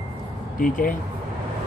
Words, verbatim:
ठीक है।